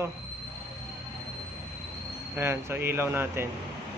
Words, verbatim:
Ayan, so ilaw natin.